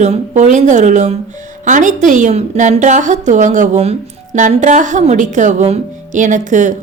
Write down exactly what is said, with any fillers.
பொழிந்தருளும். அனைத்தையும் நன்றாக துவங்கவும் நன்றாக முடிக்கவும் எனக்கு